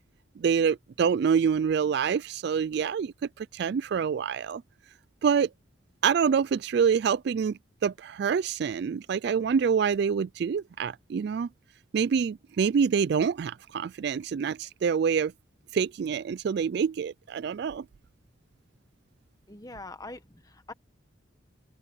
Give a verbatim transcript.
They don't know you in real life, so yeah, you could pretend for a while. But I don't know if it's really helping the person. Like, I wonder why they would do that, you know? Maybe maybe they don't have confidence and that's their way of faking it until they make it. I don't know. Yeah, I